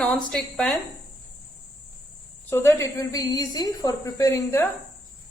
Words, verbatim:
non-stick pan so that it will be easy for preparing the